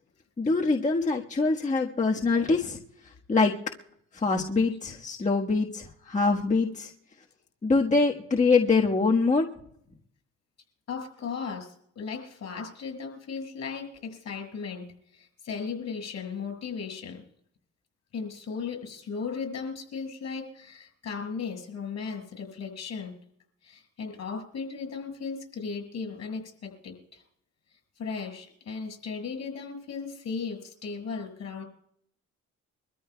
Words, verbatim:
Do rhythms actuals have personalities? Like fast beats, slow beats, half beats? Do they create their own mood? Of course, like fast rhythm feels like excitement, celebration, motivation. And soul, slow rhythms feels like calmness, romance, reflection. And offbeat rhythm feels creative, unexpected, fresh. And steady rhythm feels safe, stable, grounded.